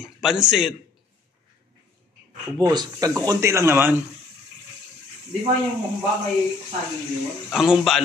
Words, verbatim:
Pansit. Ubos. Tagkukunti lang naman. Di ba yung humba may saging yun? Ang humba